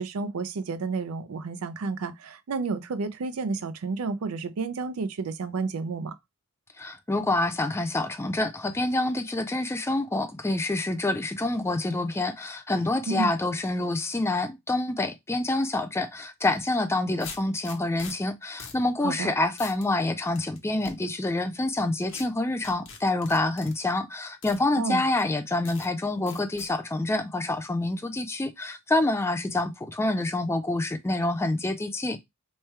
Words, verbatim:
生活细节的内容，我很想看看。那你有特别推荐的小城镇或者是边疆地区的相关节目吗？如果啊想看小城镇和边疆地区的真实生活，可以试试《这里是中国》纪录片，很多集啊嗯，都深入西南、东北边疆小镇，展现了当地的风情和人情。那么故事 好的，F M 啊也常请边远地区的人分享节庆和日常，代入感很强。远方的哦，家呀也专门拍中国各地小城镇和少数民族地区，专门啊是讲普通人的生活故事，内容很接地气。